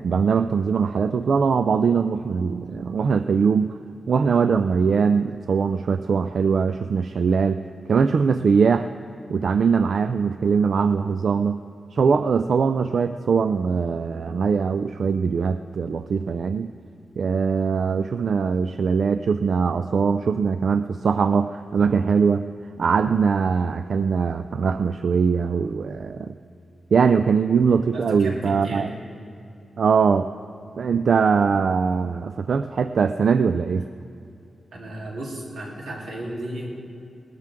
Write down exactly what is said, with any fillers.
برنامج تنظيم الرحلات، وطلعنا مع بعضينا نروح رحنا الفيوم، ورحنا وادي الريان، صورنا شويه صور حلوه، شفنا الشلال، كمان شفنا سياح وتعاملنا معاهم واتكلمنا معاهم وهزرنا، صورنا شويه صور ميه وشويه فيديوهات لطيفه يعني. شفنا الشلالات، شفنا آثار، شفنا كمان في الصحراء أماكن حلوة، قعدنا أكلنا فراخ مشوية و يعني وكان يوم لطيف أوي. ف اه فأنت سافرت في حتة السنة دي ولا إيه؟ انا بص انا عديت على الفيوم دي